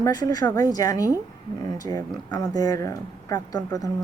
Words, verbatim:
আমরা আসলে সবাই জানি যে আমাদের প্রাক্তন প্রধানমন্ত্রী